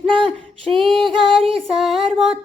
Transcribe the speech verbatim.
Srihari Sarvottama